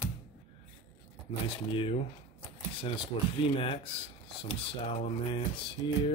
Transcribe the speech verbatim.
Nice Mew. Centiskorch V MAX. Some Salamence here.